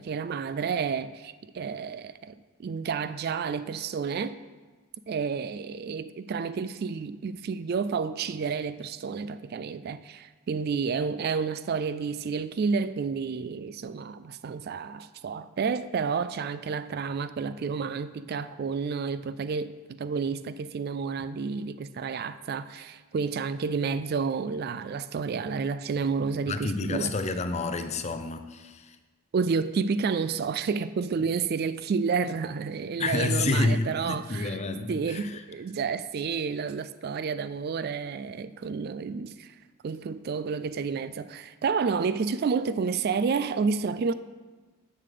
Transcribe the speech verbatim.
che la madre eh, ingaggia le persone e, e tramite il, fig- il figlio fa uccidere le persone praticamente. Quindi è, un- è una storia di serial killer, quindi insomma abbastanza forte, però c'è anche la trama, quella più romantica, con il protago- protagonista che si innamora di, di questa ragazza, quindi c'è anche di mezzo la, la storia, la relazione amorosa di La questi tipica due. storia d'amore, insomma. Oddio, tipica non so, perché appunto lui è un serial killer e lei è normale, Sì, però sicuramente. sì, cioè, sì, la, la storia d'amore con, con tutto quello che c'è di mezzo. Però no, mi è piaciuta molto come serie, ho visto la prima